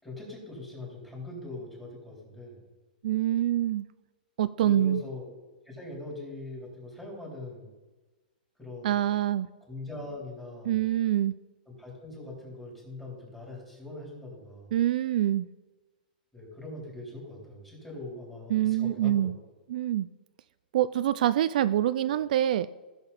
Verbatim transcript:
그 채찍도 좋지만 좀 당근도 줘야 될 것 같은데 음. 예를 어떤 들어서 재생 에너지 같은 거 사용하는 그런 아. 공장이나 음. 그런 발전소 같은 걸 짓는다면 좀 나라에서 지원을 해 준다든가 음. 네 그러면 되게 좋을 것 같아요. 실제로 아마 있을 것 음 같기도 하고요. 음. 음. 뭐 저도 자세히 잘 모르긴 한데